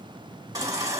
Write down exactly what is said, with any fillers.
(no speech)